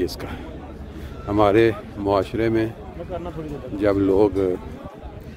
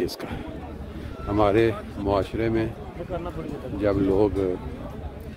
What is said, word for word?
इसका हमारे मुआशरे में जब लोग